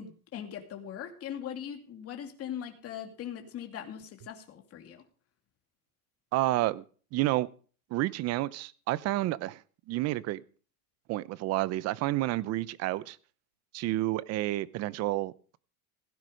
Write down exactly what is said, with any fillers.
and get the work? And what do you, what has been like the thing that's made that most successful for you? Uh, you know, reaching out, I found, uh, you made a great point with a lot of these. I find when I'm reach out to a potential